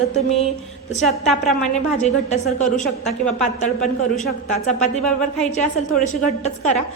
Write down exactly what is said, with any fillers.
तर तुम्ही तशा त्याप्रमाणे भाजी घट्टसर करू शकता किंवा पातळ पण करू शकता. चपाती बरोबर खायची असेल थोडीशी घट्टच करा.